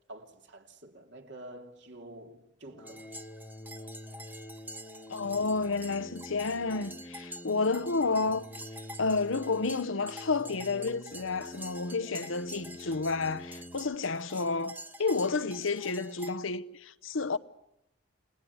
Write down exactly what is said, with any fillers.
超级常吃的那个纠纠葛。哦，原来是这样。我的话哦，呃，如果没有什么特别的日子啊，什么我会选择自己煮啊，不是讲说，因为我自己其实觉得煮东西是哦。